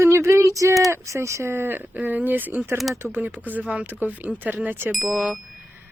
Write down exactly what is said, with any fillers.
To nie wyjdzie, w sensie nie z internetu, bo nie pokazywałam tego w internecie, bo